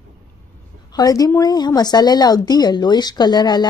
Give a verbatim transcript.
हळदीमुळे ह्या मसाल्याला अगदी yellowish colour आला